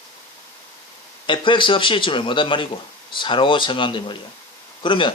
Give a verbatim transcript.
에프엑스 없이 지금 못한 말이고 사라고 생각한단 말이야. 그러면